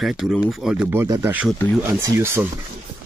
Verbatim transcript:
Try to remove all the balls that I showed to you and see you soon.